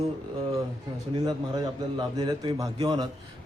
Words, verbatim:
सुनीलनाथ महाराज आपल्याला लाभ दिले आहेत, तुम्ही भाग्यवान आहात.